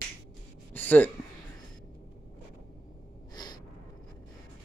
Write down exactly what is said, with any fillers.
Sit.